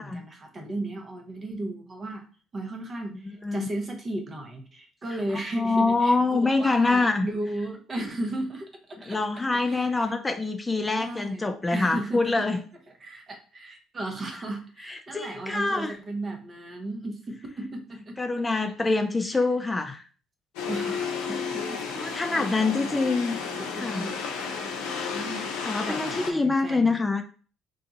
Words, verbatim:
เหมือนกันนะคะแต่เรื่องนี้ออยไม่ได้ดูเพราะว่าออยค่อนข้างจะเซนซิทีฟหน่อยก็เลยโอ้ไม่งั้นน่ะดูร้องไห้แน่นอนตั้งแต่ อี พี แรกจนจบเลยค่ะพูดเลยเหรอคะจริงค่ะจะเป็นแบบนั้นกรุณาเตรียมทิชชู่ค่ะขนาดนั้นจริงๆค่ะอ๋อเป็นเรื่องที่ดีมากเลยนะคะ